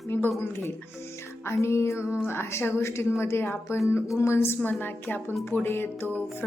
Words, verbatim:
मी बघून घेईल. आणि अशा गोष्टींमध्ये आपण वुमन्स म्हणा की आपण पुढे येतो,